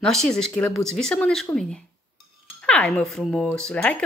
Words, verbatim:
Nós tinhas esquelebuțos, vi să mănânci cu mine. Hai, mă, frumosule, hai că